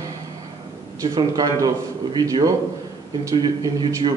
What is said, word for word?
different kind of video into in YouTube.